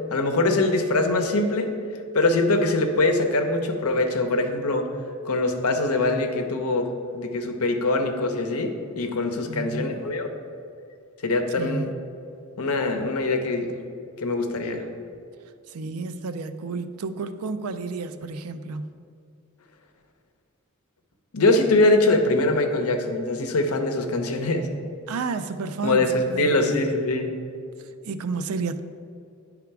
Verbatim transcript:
A lo mejor es el disfraz más simple, pero siento que se le puede sacar mucho provecho. Por ejemplo, con los pasos de baile que tuvo, de que súper icónicos y así, y con sus canciones, obvio. Sería también una, una idea que, que me gustaría. Sí, estaría cool. ¿Tú con cuál irías, por ejemplo? Yo sí te hubiera dicho de primero Michael Jackson, así soy fan de sus canciones. Ah, súper fan. Como de su estilo, sí, sí. ¿Y cómo sería